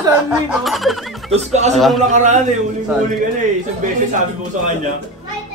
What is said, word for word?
Sunny, no? Tapos kasi nung nakaraan eh, huling-huli ka na eh. Isang beses sabi ko sa kanya,